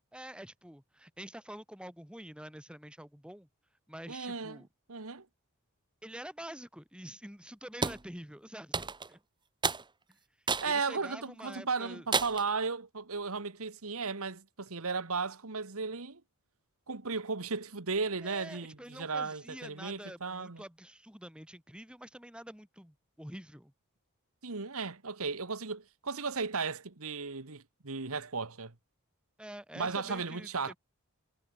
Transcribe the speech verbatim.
É, é tipo, a gente tá falando como algo ruim, não é necessariamente algo bom, mas Uhum, tipo, uhum. ele era básico, e isso isso também não é terrível, sabe? Ele É, agora que eu pegava tô, uma quando tô parando época. pra falar, eu, eu realmente fiz assim, é, mas, tipo assim, ele era básico, mas ele cumpriu com o objetivo dele, né, É, de, tipo, de ele não gerar fazia entretenimento e nada tal. muito absurdamente incrível, mas também nada muito horrível. Sim, é, ok, eu consigo, consigo aceitar esse tipo de, de, de resposta. É, Mas essa eu é achava bem ele muito de, chato.